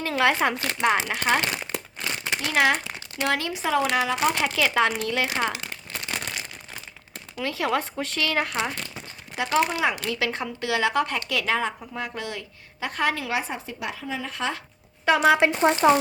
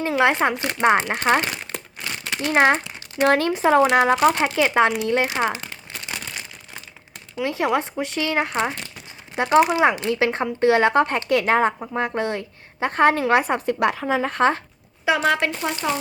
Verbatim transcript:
หนึ่งร้อยสามสิบบาทนะคะนี่นะเนื้อนิ่มสโลว์นะแล้วก็แพ็กเกจตามนี้เลยค่ะตรงนี้เขียนว่าสกูชี่นะคะแล้วก็ข้างหลังมีเป็นคำเตือนแล้วก็แพ็กเกจน่ารักมากๆเลยราคาหนึ่งร้อยสามสิบบาทเท่านั้นนะคะต่อมาเป็นครัวซอง